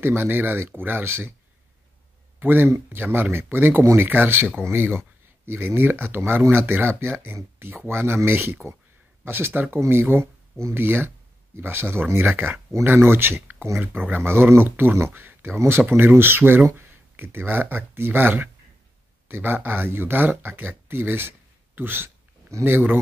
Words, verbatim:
manera de curarse, pueden llamarme, pueden comunicarse conmigo y venir a tomar una terapia en Tijuana, México. Vas a estar conmigo un día y vas a dormir acá, una noche, con el programador nocturno. Te vamos a poner un suero que te va a activar, te va a ayudar a que actives tus neuro